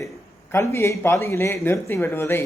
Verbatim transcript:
கல்வியை பாதியிலே நிறுத்தி விடுவதை